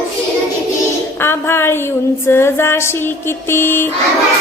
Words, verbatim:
आभाळी उंच जाशील किती.